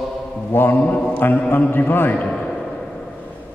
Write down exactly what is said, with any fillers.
one and undivided.